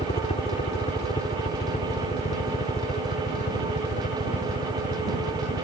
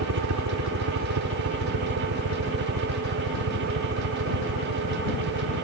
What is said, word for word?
(no speech)